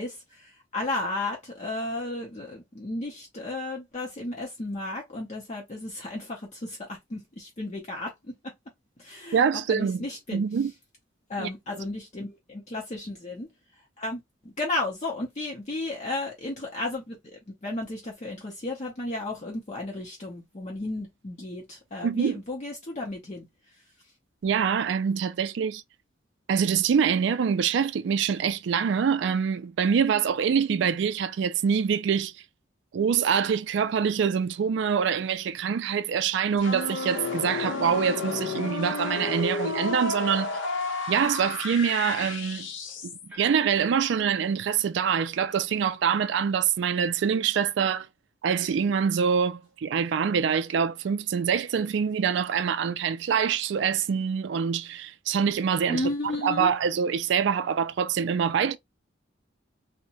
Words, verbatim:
aller Art äh, nicht äh, das im Essen mag und deshalb ist es einfacher zu sagen, ich bin vegan, ja, auch wenn ich es nicht bin, mhm. ähm, ja. also nicht im, im klassischen Sinn. Ähm, genau, so und wie, wie äh, also wenn man sich dafür interessiert, hat man ja auch irgendwo eine Richtung, wo man hingeht. Äh, mhm. wie, wo gehst du damit hin? Ja, ähm, tatsächlich. Also das Thema Ernährung beschäftigt mich schon echt lange. Ähm, bei mir war es auch ähnlich wie bei dir. Ich hatte jetzt nie wirklich großartig körperliche Symptome oder irgendwelche Krankheitserscheinungen, dass ich jetzt gesagt habe, wow, jetzt muss ich irgendwie was an meiner Ernährung ändern, sondern ja, es war vielmehr ähm, generell immer schon ein Interesse da. Ich glaube, das fing auch damit an, dass meine Zwillingsschwester, als sie irgendwann so, wie alt waren wir da? Ich glaube fünfzehn, sechzehn, fing sie dann auf einmal an, kein Fleisch zu essen und das fand ich immer sehr interessant, mm. aber also ich selber habe aber trotzdem immer weiter